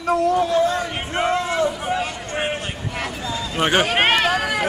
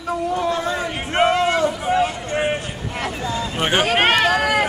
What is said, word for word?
The war on drugs! Okay.